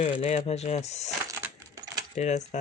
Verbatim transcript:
Böyle yapacağız. Biraz daha